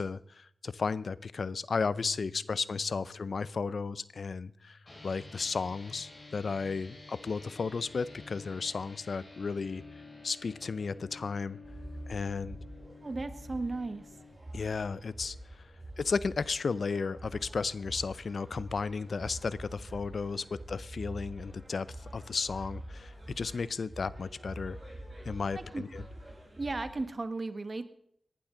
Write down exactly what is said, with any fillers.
to to find that because I obviously express myself through my photos and like the songs that I upload the photos with because there are songs that really speak to me at the time and Oh, that's so nice. yeah, it's it's like an extra layer of expressing yourself, you know, combining the aesthetic of the photos with the feeling and the depth of the song. It just makes it that much better in my I can opinion. yeah, I can totally relate